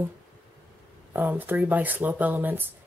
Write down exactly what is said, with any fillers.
um, three by slope elements